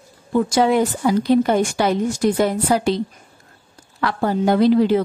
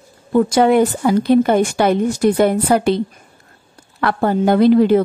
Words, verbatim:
पुढच्या वेळेस आणखीन काही स्टायलिश डिझाईनसाठी आपण नवीन व्हिडिओ